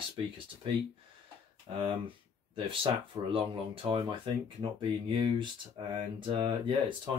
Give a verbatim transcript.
speakers to Pete. Um, they've sat for a long, long time, I think, not being used, and uh, yeah, it's time